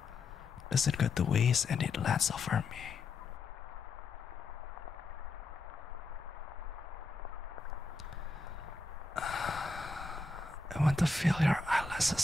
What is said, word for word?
as it cut the waist and it lands over me. I want to feel your eyelashes